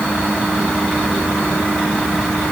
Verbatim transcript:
(no speech)